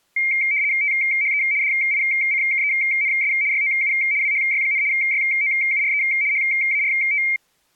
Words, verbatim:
(no speech)